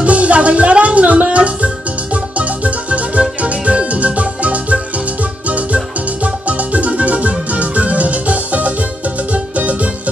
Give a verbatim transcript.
Mira, bailarán nomás.